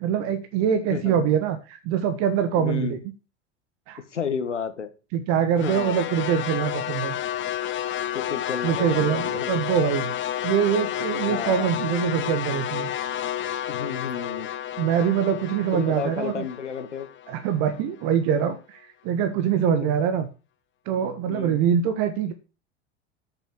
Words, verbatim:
मतलब एक ये एक ऐसी हॉबी है ना जो सबके अंदर कॉमन हम्म मिलेगी सही बात है। कि क्या करते हो, मतलब क्रिकेट खेलना पसंद है, क्रिकेट खेलना क्रिकेट पसंद खेलना है। सबको भाई, ये ये ये कॉमन चीजें तो सबके अंदर होती है। हम्म हम्म। मैं भी मतलब कुछ नहीं समझ तुम में आता बताओ है ना, खाली टाइम पे क्या करते हो? मतलब भाई वही कह रहा हूँ कि अगर कुछ नहीं समझ में आ रहा है ना, तो मतलब हम्म रिवील तो खैर ठीक है,